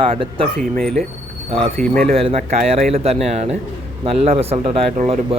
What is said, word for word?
അടുത്ത female female വരുന്ന കയറയിൽ തന്നെയാണ് നല്ല റിസൾട്ടഡ് ആയിട്ടുള്ളൊരു